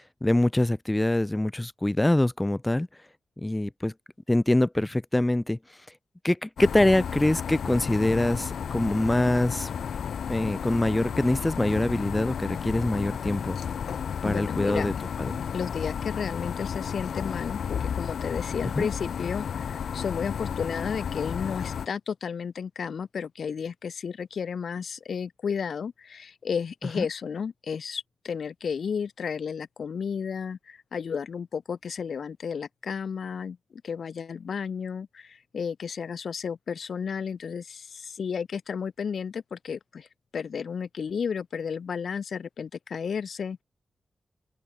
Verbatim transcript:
de muchas actividades, de muchos cuidados como tal, y pues te entiendo perfectamente. ¿Qué qué qué tarea crees que consideras como más, eh, con mayor que necesitas mayor habilidad o que requieres mayor tiempo para el Bueno, cuidado mira, de tu padre? los días que realmente él se siente mal, porque como te decía al Ujú, principio, soy muy afortunada de que él no está totalmente en cama, pero que hay días que sí requiere más eh, cuidado, es, es ajá, eso, ¿no? Es tener que ir, traerle la comida, ayudarle un poco a que se levante de la cama, que vaya al baño, eh, que se haga su aseo personal. Entonces sí hay que estar muy pendiente porque pues perder un equilibrio, perder el balance, de repente caerse